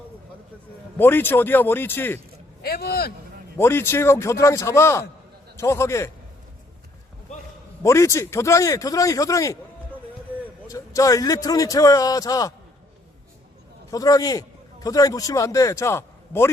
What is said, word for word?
머리 위치 어디야? 머리 위치. 일 분. 머리 위치하고 겨드랑이 잡아. 정확하게. 머리 위치. 겨드랑이. 겨드랑이. 겨드랑이. 자, 자 일렉트로닉 제어야. 자. 겨드랑이. 겨드랑이 놓치면 안 돼. 자. 머리